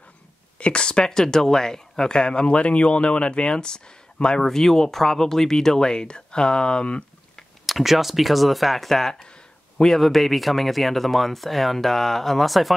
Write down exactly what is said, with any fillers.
expect a delay, okay? I'm letting you all know in advance. My review will probably be delayed, um, just because of the fact that we have a baby coming at the end of the month, and uh, unless I find